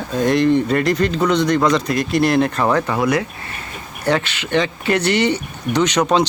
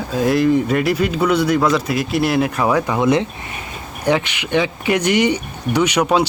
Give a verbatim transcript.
এই রেডি ফিডগুলো যদি বাজার থেকে কিনে এনে খাওয়ায় তাহলে একশো এক কেজি দুইশো পঞ্চাশ